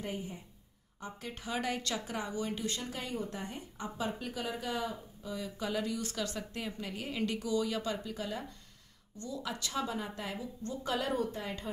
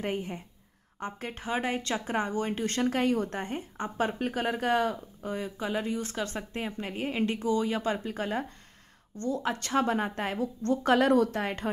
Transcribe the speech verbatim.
रही है। आपके थर्ड आई चक्रा वो इंट्यूशन का ही होता है। आप पर्पल कलर का कलर यूज़ कर सकते हैं अपने लिए, इंडिगो या पर्पल कलर, वो अच्छा बनाता है, वो वो कलर होता है थर्ड